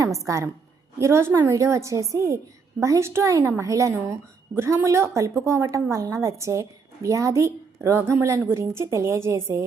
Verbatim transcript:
నమస్కారం. ఈరోజు మన వీడియో వచ్చేసి బహిష్టు అయిన మహిళను గృహములో కలుపుకోవటం వలన వచ్చే వ్యాధి రోగములను గురించి తెలియజేసే